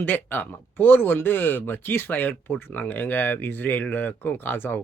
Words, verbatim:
ஆமாம் போர் வந்து cheese fire போட்டிருந்தாங்க எங்கள் இஸ்ரேலுக்கும் காசாவுக்கும்.